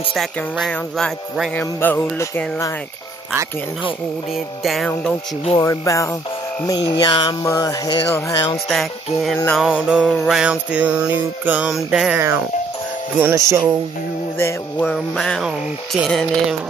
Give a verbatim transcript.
Stacking rounds like Rambo, looking like I can hold it down. Don't you worry about me, I'm a hellhound, stacking all the rounds till you come down. Gonna show you that we're mountain and